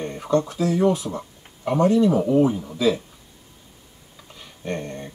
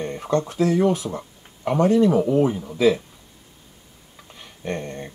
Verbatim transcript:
えー、不確定要素があまりにも多いので、え